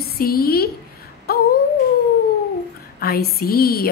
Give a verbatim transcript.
See? Oh, I see.